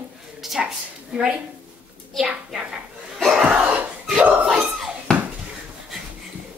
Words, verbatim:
detect. You ready? Yeah, yeah, okay. Pillow fight!